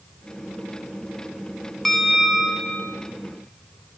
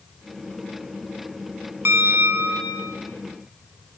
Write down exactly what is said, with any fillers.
(no speech)